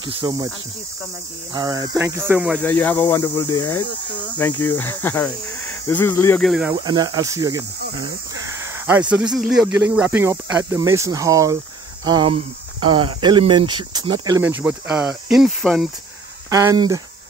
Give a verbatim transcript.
Thank you so much. And please come again. All right. Thank you okay. so much. You have a wonderful day, right? You too. Thank you. Okay. All right. This is Leo Gilling, and I'll see you again. Okay. All right. All right. So this is Leo Gilling wrapping up at the Mason Hall um, uh, elementary, not elementary, but uh, infant and